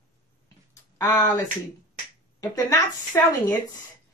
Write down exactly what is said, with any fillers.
uh, let's see, if they're not selling it,